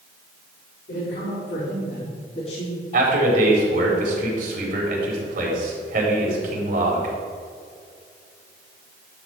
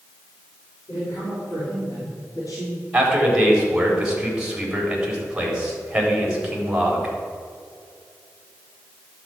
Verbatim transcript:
After a day's work, the street sweeper enters the place. Heavy as King Log.